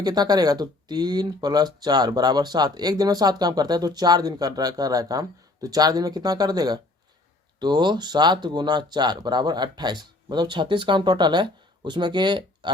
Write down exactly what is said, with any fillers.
कितना करेगा, तो तीन प्लस चार बराबर सात। एक दिन में सात काम करता है तो चार दिन कर रहा कर रहा है काम, तो चार दिन में कितना कर देगा, तो सात गुना चार बराबर अट्ठाईस, मतलब छत्तीस काम टोटल है, उसमें के